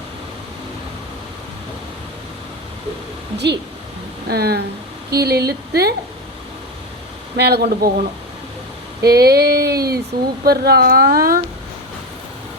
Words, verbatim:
G கீழே இழுத்து மேலே கொண்டு போகணும். ஏய் சூப்பர்ரா.